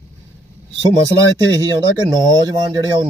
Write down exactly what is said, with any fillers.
ਸੋ ਮਸਲਾ ਇੱਥੇ ਇਹੀ ਆਉਂਦਾ ਕਿ ਨੌਜਵਾਨ ਜਿਹੜੇ ਆ ਉਹ